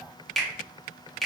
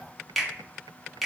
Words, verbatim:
(no speech)